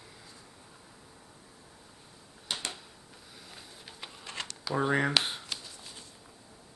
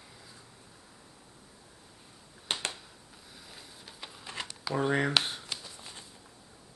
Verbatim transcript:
Borderlands.